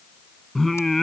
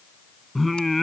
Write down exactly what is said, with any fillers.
Hmm.